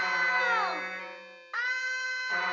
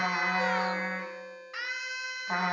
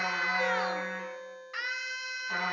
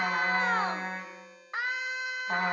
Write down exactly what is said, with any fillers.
(no speech)